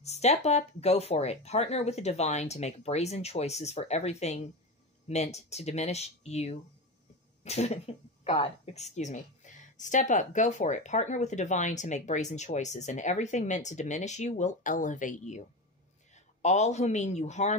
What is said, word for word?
Step up, go for it. Partner with the divine to make brazen choices for everything meant to diminish you. God, excuse me. Step up, go for it. Partner with the divine to make brazen choices, and everything meant to diminish you will elevate you. All who mean you harm